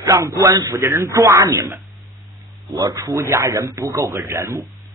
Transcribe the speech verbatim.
让官府的人抓你们。我出家人不够个人物，